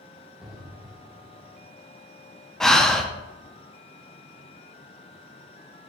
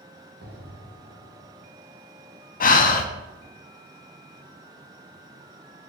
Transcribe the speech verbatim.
(no speech)